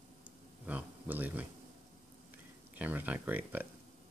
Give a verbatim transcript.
Well, believe me, camera's not great, but